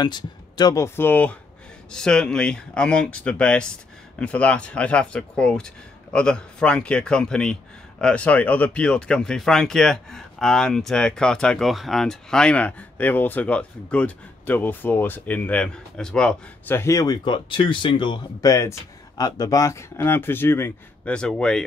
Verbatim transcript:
And double flow, certainly amongst the best, and for that I'd have to quote other Frankia company, uh, sorry, other pilot company, Frankia and uh, Cartago and Hymer. They've also got good double floors in them as well. So here we've got two single beds at the back, and I'm presuming there's a way